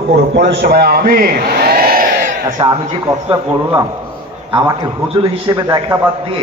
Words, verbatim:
করো, পড়েন সবাই আমিন। আচ্ছা, আমি যে কথাটা বললাম আমাকে হুজুর হিসেবে দেখা বাদ দিয়ে